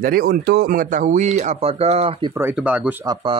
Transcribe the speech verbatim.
Jadi untuk mengetahui apakah Kipro itu bagus apa